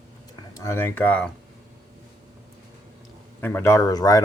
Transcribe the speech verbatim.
I think uh, I think my daughter was right